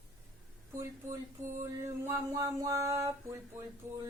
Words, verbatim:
Poule, poule, poule, moi, moi, moi, poule, poule, poule.